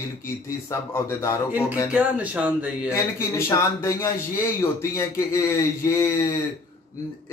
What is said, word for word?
की थी सब अहदेदारों को। मैंने क्या निशानदेही है? इनकी निशानदेहियां ये ही होती हैं कि ये